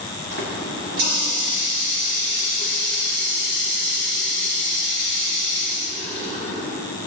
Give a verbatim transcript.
(no speech)